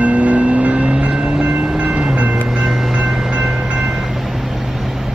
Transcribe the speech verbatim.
(no speech)